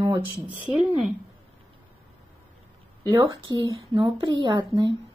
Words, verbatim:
Очень сильный, легкий, но приятный.